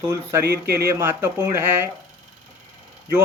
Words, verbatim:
स्थूल शरीर के लिए महत्वपूर्ण है। जो